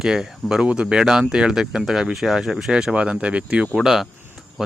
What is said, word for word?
ಬರುವುದು ಬೇಡ ಅಂತ ಹೇಳ್ತಕ್ಕಂಥ ವಿಶೇಷ ವಿಶೇಷವಾದಂಥ ವ್ಯಕ್ತಿಯೂ ಕೂಡ